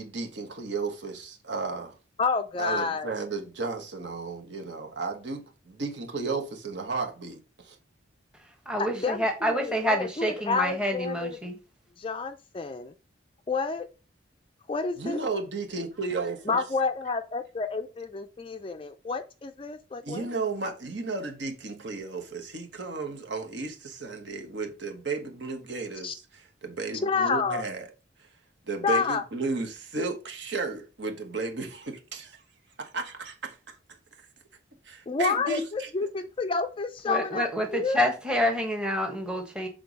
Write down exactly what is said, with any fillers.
Deacon Cleophas uh, oh, God. Alexander Johnson on. You know, I do Deacon Cleophas in a heartbeat. I wish they had. I wish they had the shaking my head emoji. Johnson, what? What is you this? You know, Deacon Cleophas. My what has extra H's and C's in it. What is this? Like, what? You know, my. You know the Deacon Cleophas. He comes on Easter Sunday with the baby blue gaiters, the baby Ciao. blue hat, the Stop. baby blue silk shirt with the baby. Why is this Deacon Cleophas showing with, with, with the chest hair hanging out and gold chain?